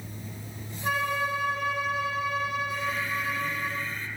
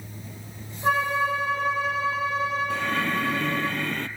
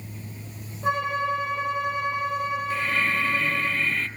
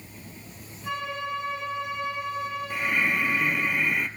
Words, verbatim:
(no speech)